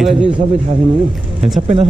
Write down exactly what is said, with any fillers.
मलाई चाहिँ सबै थाहा छैन यो सबै